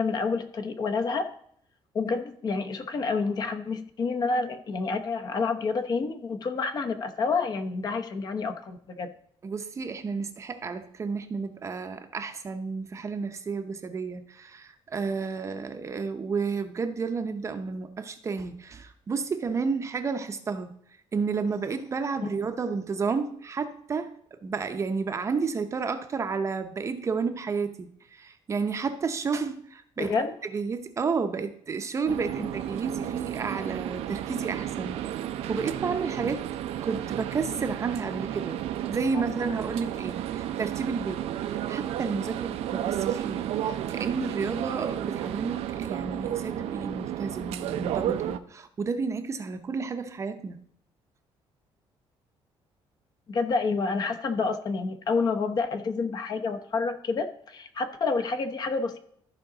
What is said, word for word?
من اول الطريق ولا ازهق. وبجد يعني شكرا قوي، انت حمستيني ان انا يعني ارجع العب رياضه تاني، وطول ما احنا هنبقى سوا يعني ده هيشجعني اكتر بجد. بصي احنا نستحق على فكرة ان احنا نبقى احسن في حالة نفسية وجسدية. آه وبجد يلا نبدأ وما نوقفش تاني. بصي كمان حاجة لاحظتها، ان لما بقيت بلعب رياضة بانتظام حتى بقى يعني بقى عندي سيطرة اكتر على بقية جوانب حياتي. يعني حتى الشغل بقت بجد انتاجيتي اه بقت الشغل بقت انتاجيتي فيه اعلى، تركيزي احسن، وبقيت بعمل حاجات كنت بكسل عنها قبل كده. زي مثلا هقولك ايه، ترتيب البيت. حتى المذاكرة كنت بكسل فيها، لان الرياضة بتعلمك يعني ازاي تبقي ملتزمة ومنضبطة، وده بينعكس على كل حاجة في حياتنا. بجد ايوه، انا حاسه بده اصلا. يعني اول ما ببدا التزم بحاجه واتحرك كده، حتى لو الحاجه دي حاجه بسيطه